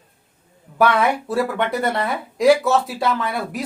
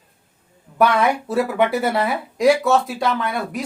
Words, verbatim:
बाएं पूरे पर बटे देना है, ए कॉस थीटा माइनस बी